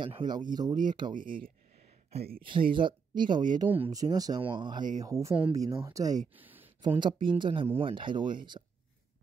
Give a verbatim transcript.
人去留意到呢一嚿嘢嘅。係其實呢嚿嘢都唔算得上話係好方便咯，即係放側邊真係冇乜人睇到嘅其實。